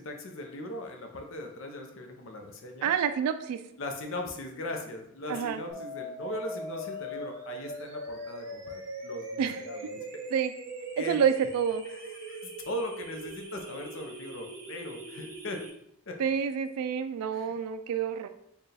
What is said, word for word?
sintaxis del libro, en la parte de atrás ya ves que viene como la Ah, reseña. la sinopsis. La sinopsis, gracias. La Ajá. sinopsis del no veo la sinopsis del libro, ahí está en la portada, compadre, Los Miserables. Sí, eso lo dice El todo. es todo lo que necesitas saber sobre el libro, léelo. Sí, sí, sí. No, no, qué horror.